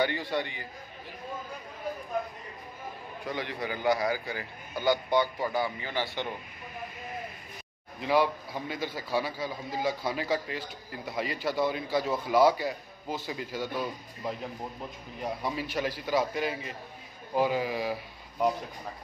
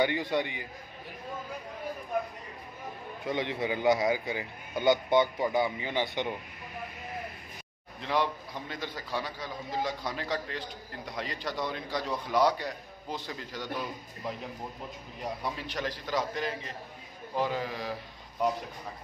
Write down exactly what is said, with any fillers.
सारी सारी है। चलो जी फिर अल्लाह खैर करे, अल्लाह पाक तुहाडा अमीओ नासर हो। जनाब हमने इधर से खाना खाया, अल्हम्दुलिल्लाह खाने का टेस्ट इंतहाई अच्छा था और इनका जो अखलाक है वो उससे भी अच्छा था। तो भाईजान बहुत बहुत शुक्रिया। हम इंशाल्लाह इसी तरह आते रहेंगे और आपसे खाना